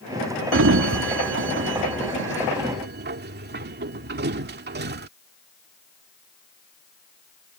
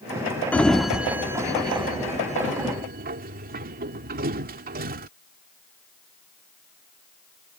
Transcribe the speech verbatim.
(no speech)